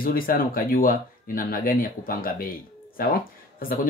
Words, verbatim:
vizuri sana ukajua ni namna gani ya kupanga bei. Sawa? Sasa kwenye